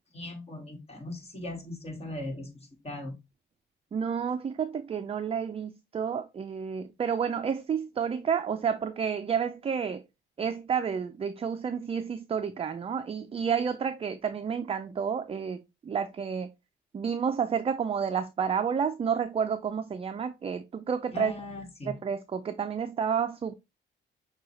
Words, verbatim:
Bien bonita. No sé si ya has visto esa, la de Resucitado. No, fíjate que no la he visto, eh, pero bueno, es histórica, o sea, porque ya ves que esta de, de Chosen sí es histórica, ¿no? Y, y hay otra que también me encantó, eh, la que vimos acerca como de las parábolas, no recuerdo cómo se llama, que tú creo que traes Ah, sí. refresco, que también estaba